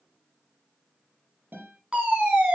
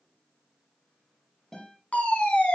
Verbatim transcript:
(no speech)